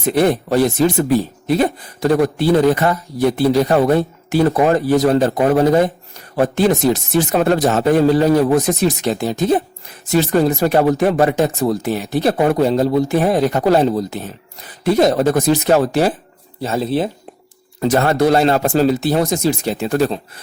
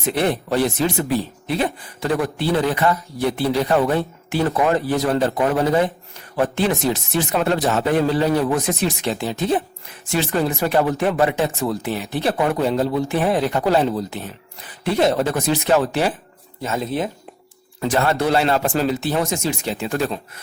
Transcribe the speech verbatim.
ए और ये शीर्ष बी, ठीक है। तो देखो तीन रेखा, ये तीन रेखा हो गई, तीन कोण, ये जो अंदर कोण बन गए, और तीन शीर्ष, शीर्ष का मतलब जहां पे ये मिल रही है वो से शीर्ष कहते हैं, ठीक है। शीर्ष को इंग्लिश में क्या बोलते हैं, वर्टेक्स बोलते हैं, ठीक है। कोण को एंगल बोलते हैं, रेखा को लाइन बोलते हैं, ठीक है। और देखो शीर्ष क्या होते हैं, यहाँ लिखिए, जहां दो लाइन आपस में मिलती हैं उसे शीर्ष कहते हैं। तो देखो